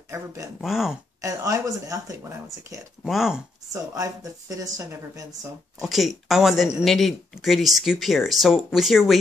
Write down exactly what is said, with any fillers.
ever been. Wow. And I was an athlete when I was a kid. Wow. So I'm the fittest I've ever been. So. Okay, I want the nitty gritty scoop here. So with your weight